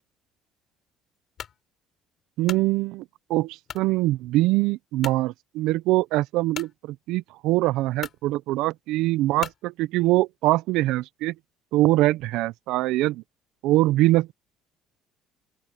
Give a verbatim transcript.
हम्म, option B, Mars. मेरे को ऐसा मतलब प्रतीत हो रहा है थोड़ा थोड़ा कि मार्स का, क्योंकि वो पास में है उसके, तो वो रेड है शायद। और वीनस।